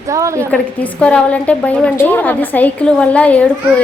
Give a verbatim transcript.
ఇక్కడికి తీసుకురావాలంటే భయం అండి. అది సైకిల్ వల్ల ఏడుపు